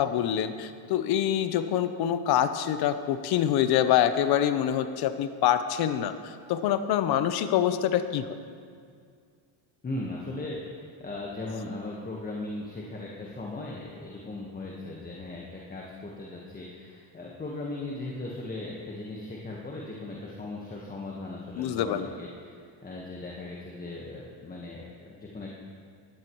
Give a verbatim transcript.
বললেন। তো এই যখন কোনো কাজ সেটা কঠিন হয়ে যায় বা একেবারেই মনে হচ্ছে আপনি পারছেন না, তখন আপনার মানসিক অবস্থাটা কি হয়? হুম, আসলে আ যেমন আমার প্রোগ্রামিং শেখার একটা সময় এরকম হয়েছে যে হ্যাঁ, একটা কাজ করতে যাচ্ছি। আ প্রোগ্রামিং এ যেহেতু আসলে একটা জিনিস শেখার পরে যেকোনো একটা সমস্যার সমাধান আসলে বুঝতে করা পারলাম। লাগে। অ্যা যে দেখা গেছে যে আহ, মানে যেকোনো